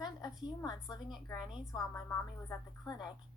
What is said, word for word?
I spent a few months living at Granny's while my mommy was at the clinic,